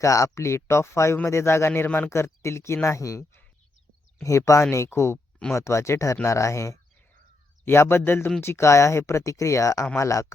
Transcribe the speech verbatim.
का आपली टॉप फाईव्हमध्ये जागा निर्माण करतील की नाही हे पाहणे खूप महत्त्वाचे ठरणार आहे. याबद्दल तुमची काय आहे प्रतिक्रिया आम्हाला